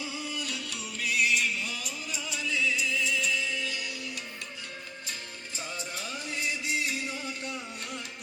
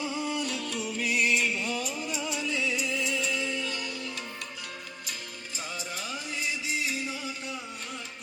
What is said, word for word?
তুমি ভরালে তারারে দিনটা